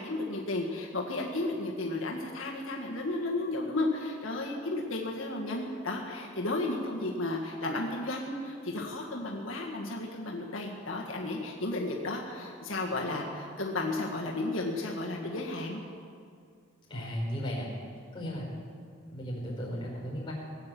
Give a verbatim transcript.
kiếm được nhiều tiền, một khi anh kiếm được nhiều tiền rồi anh sẽ tha đi tha lại lớn lớn lớn lớn dụ, đúng không? Trời ơi, kiếm được tiền mà sao làm nhân đó. Thì đối với những công việc mà làm ăn kinh doanh thì nó khó cân bằng quá, làm sao để cân bằng được đây? Đó thì anh nghĩ những lĩnh vực đó sao gọi là cân bằng, sao gọi là điểm dừng, sao gọi là được giới hạn. À như vậy à, có nghĩa là bây giờ mình tưởng tượng mình ăn một cái miếng bánh